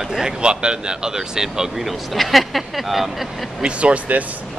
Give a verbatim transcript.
It's a heck of a lot better than that other San Pellegrino stuff. um, we sourced this